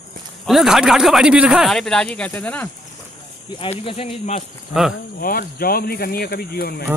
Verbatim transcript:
घाट घाट का पानी पी रखा है। हमारे पिताजी कहते थे ना कि एजुकेशन इज मस्ट, और जॉब नहीं करनी है कभी जीवन में।